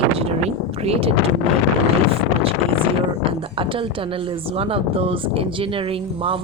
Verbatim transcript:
engineering created to make life much easier, and the Atal Tunnel is one of those engineering marvels